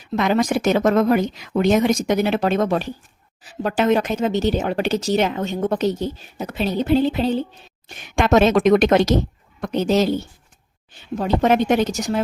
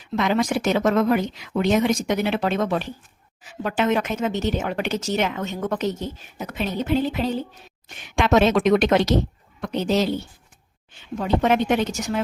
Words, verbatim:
ବାର ମାସରେ ତେର ପର୍ବ ଭଳି ଓଡ଼ିଆ ଘରେ ଶୀତ ଦିନରେ ପଡ଼ିବ ବଢ଼ି। ବଟା ହୋଇ ରଖାଇଥିବା ବିରିରେ ଅଳ୍ପ ଟିକେ ଜିରା ଆଉ ହେଙ୍ଗୁ ପକେଇକି ତାକୁ ଫେଣେଇଲି ଫେଣେଇଲି ଫେଣେଇଲି ତାପରେ ଗୋଟି ଗୋଟି କରିକି ପକେଇ ଦେଲି। ବଢ଼ି ପରା ଭିତରେ କିଛି ସମୟ